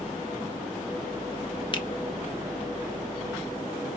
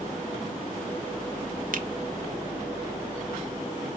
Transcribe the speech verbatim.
(no speech)